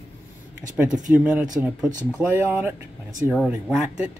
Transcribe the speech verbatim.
I spent a few minutes and I put some clay on it. I can see I already whacked it.